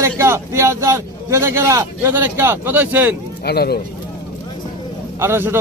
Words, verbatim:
দুই হাজার দুই হাজার দুই হাজার কত হয়েছেন আঠারো আঠারোশো